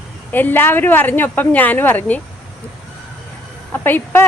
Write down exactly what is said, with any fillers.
എല്ലാവരും അറിഞ്ഞൊപ്പം ഞാനും അറിഞ്ഞ്. അപ്പം ഇപ്പം